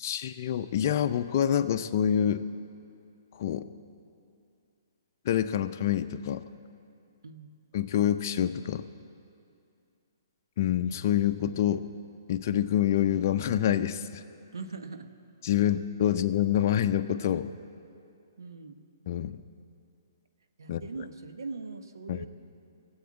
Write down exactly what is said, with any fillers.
一応、いや、僕はなんかそういう、こう、誰かのためにとか、協力しようとか、うん、そういうことに取り組む余裕がまだないです。自分と自分の周りのことを。うん。うん。いや、なんか、でも、それでも、そういう、はい。